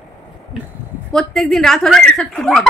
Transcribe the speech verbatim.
প্রত্যেকদিন রাত হলে এসব শুরু হবে।